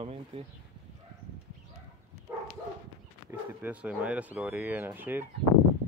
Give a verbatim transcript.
Este pedazo de madera se lo agregué ayer.